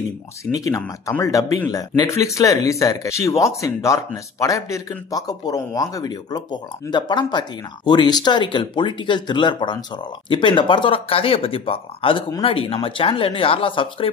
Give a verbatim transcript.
Cinemas. இன்னைக்கு நம்ம Tamil டப்பிங்ல நெட்ஃபிளிக்ஸ்ல release ஆயிருக்கு ஷீ வாக்ஸ் இன் டார்க்னஸ் படம் எப்படி இருக்குன்னு பார்க்க போறோம். வாங்க வீடியோக்குள்ள போகலாம். இந்த படம் பாத்தீங்கன்னா ஒரு ஹிஸ்டாரிக்கல் பொலிட்டிக்கல் த்ரில்லர் படம்னு சொல்லலாம். இப்ப இந்த படத்தோட கதையை பத்தி பார்க்கலாம். அதுக்கு முன்னாடி நம்ம சேனல்ல இன்னும் யாரெல்லாம் சப்ஸ்கிரைப்